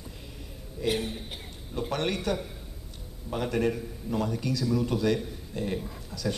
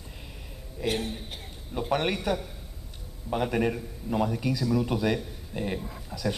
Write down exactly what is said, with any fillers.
Eh, los panelistas van a tener no más de quince minutos de eh, hacer